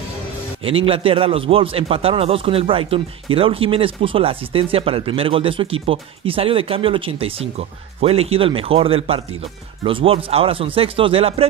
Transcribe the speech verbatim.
En Inglaterra, los Wolves empataron a dos con el Brighton y Raúl Jiménez puso la asistencia para el primer gol de su equipo y salió de cambio al ochenta y cinco. Fue elegido el mejor del partido. Los Wolves ahora son sextos de la Premier.